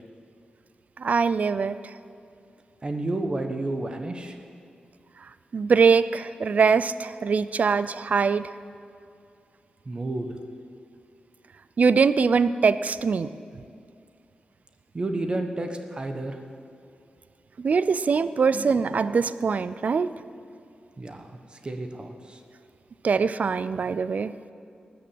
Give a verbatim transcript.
I live it. And you, why do you vanish? Break, rest, recharge, hide. Mood. You didn't even text me. You didn't text either. We're the same person at this point, right? Yeah, scary thoughts. Terrifying, by the way.